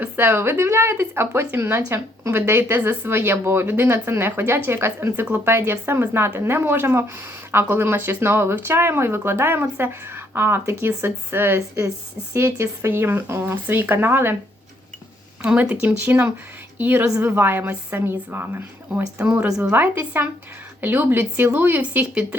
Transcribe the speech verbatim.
все видивляєтесь, а потім наче видаєте за своє, бо людина це не ходяча якась енциклопедія, все ми знати не можемо. А коли ми щось нове вивчаємо і викладаємо це а, в такі соцсеті, свої, свої канали, ми таким чином і розвиваємось самі з вами. Ось, тому розвивайтеся. Люблю, цілую, всіх підтримую.